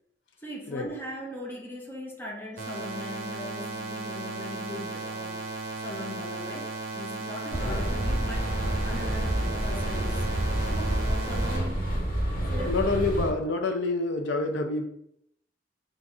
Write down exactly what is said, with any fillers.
So if one Right. have no degree, so he started salon managers, he have a very good uh, salon wala, right? Means not a barber, but another uh, service. So uh, salon, so Not only Ba- not only Javed Habib.